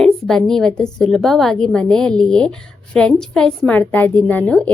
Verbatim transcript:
Friends ಬನ್ನಿ ಇವತ್ತು ಸುಲಭವಾಗಿ ಮನೆಯಲ್ಲಿಯೇ ಫ್ರೆಂಚ್ ಫ್ರೈಸ್ ಮಾಡ್ತಾ ಇದ್ದೀನಿ ನಾನು.